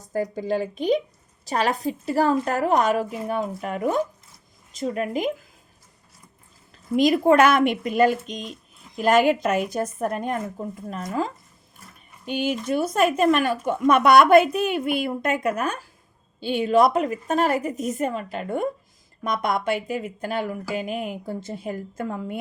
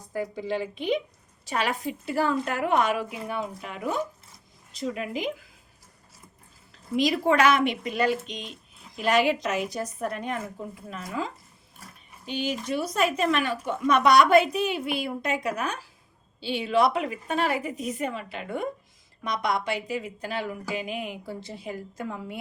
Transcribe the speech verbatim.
వస్తాయి పిల్లలకి. చాలా ఫిట్గా ఉంటారు, ఆరోగ్యంగా ఉంటారు. చూడండి, మీరు కూడా మీ పిల్లలకి ఇలాగే ట్రై చేస్తారని అనుకుంటున్నాను. ఈ జ్యూస్ అయితే మనకు మా బాబు అయితే ఇవి ఉంటాయి కదా, ఈ లోపల విత్తనాలు అయితే తీసేయమంటాడు. మా పాప అయితే విత్తనాలు ఉంటేనే కొంచెం హెల్త్ మమ్మీ